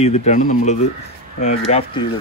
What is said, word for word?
ചെയ്തിട്ടാണ് നമ്മളിത് ഗ്രാഫ്റ്റ് ചെയ്തത്.